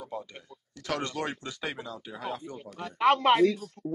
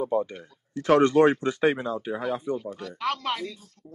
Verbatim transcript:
about that? He told his lawyer, he put a statement out there. How y'all feel about that? I'm not even.